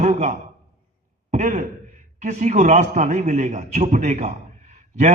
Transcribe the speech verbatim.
होगा, फिर किसी को रास्ता नहीं मिलेगा छुपने का।